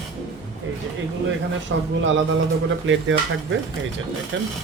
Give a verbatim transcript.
এই যে এগুলো এখানে সবগুলো আলাদা আলাদা করে প্লেট দেওয়া থাকবে। এই যে দেখেন